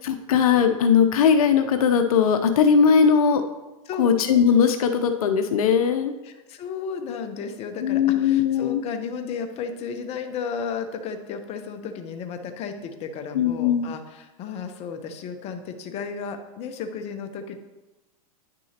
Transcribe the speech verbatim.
そっか、あの、海外の方だと当たり前の、こう、そう。注文の仕方だったんですね。そうなんですよ。だうから、あ、そうーん。か、日本でやっぱり通じないんだとか言って、やっぱりその時にね、また帰ってきてからうも、ん。あ、ああ、そうだ、習慣って違いがね、食事の時